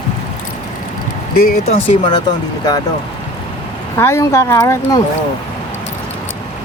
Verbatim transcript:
Di, ito ang sima na to, ang delikado. Ah, yung kakawat, no? Oo.